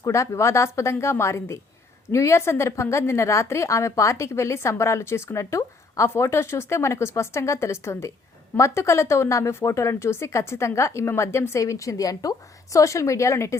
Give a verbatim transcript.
కూడా వివాదాస్పదంగా మారింది. న్యూ ఇయర్ సందర్భంగా నిన్న రాత్రి ఆమె పార్టీకి వెళ్లి సంబరాలు చేసుకున్నట్టు ఆ ఫోటోస్ చూస్తే మనకు స్పష్టంగా తెలుస్తుంది. మత్తు కళ్ళతో ఉన్న ఆమె ఫోటోలను చూసి ఖచ్చితంగా ఈమె మద్యం సేవించింది అంటూ సోషల్ మీడియాలో నెటిజన్